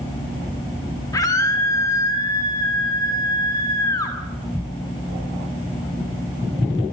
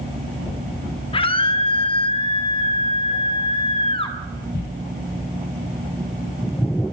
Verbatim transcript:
(no speech)